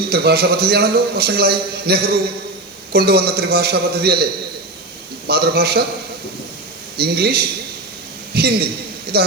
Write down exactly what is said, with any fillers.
ത്രിഭാഷാ പദ്ധതിയാണല്ലോ വർഷങ്ങളായി നെഹ്റു കൊണ്ടുവന്ന ത്രിഭാഷാ പദ്ധതിയല്ലേ? മാതൃഭാഷ, ഇംഗ്ലീഷ്, ഹിന്ദി.